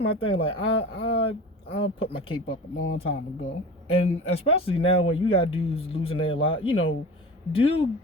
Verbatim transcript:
my thing. Like I, I, I put my cape up a long time ago, and especially now when you got dudes losing their lot. You know, dude